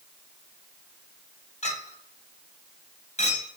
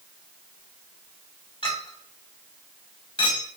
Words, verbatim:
(no speech)